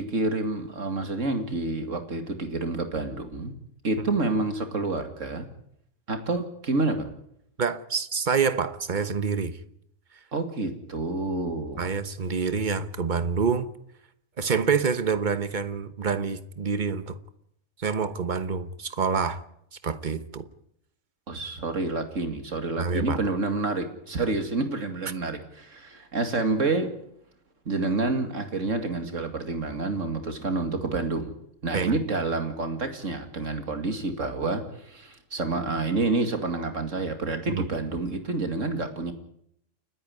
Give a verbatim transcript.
Dikirim, eee, maksudnya yang di waktu itu dikirim ke Bandung, itu Mhm. memang sekeluarga atau gimana, Bang? Nggak, saya Pak, saya sendiri. Oh gitu. Saya sendiri yang ke Bandung. S M P saya sudah beranikan berani diri untuk saya mau ke Bandung sekolah seperti itu. Oh sorry lagi nih, sorry lagi. Oke, Ini Pak. benar-benar menarik. Serius, ini benar-benar menarik. S M P jenengan akhirnya dengan segala pertimbangan memutuskan untuk ke Bandung. Nah Ya. ini dalam konteksnya dengan kondisi bahwa sama ah, ini ini sepenangkapan saya berarti di Bandung itu jenengan nggak punya